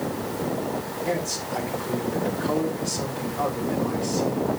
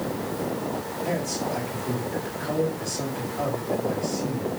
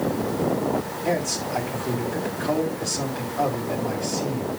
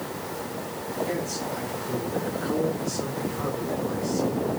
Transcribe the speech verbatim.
Hence, I conclude that the color is something other than my seeing.